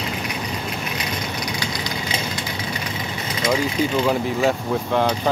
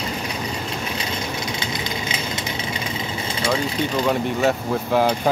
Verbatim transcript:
All these people are going to be left with uh,